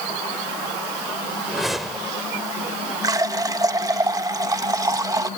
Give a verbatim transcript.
(no speech)